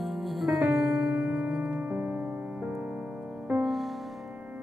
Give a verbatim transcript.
(no speech)